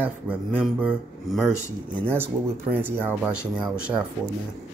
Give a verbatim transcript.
Remember mercy. And that's what we're praying to Yahweh Shem Yahweh Shai for, man.